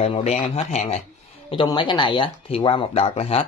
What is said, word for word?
Màu đen em hết hàng rồi. Nói chung mấy cái này á thì qua một đợt là hết.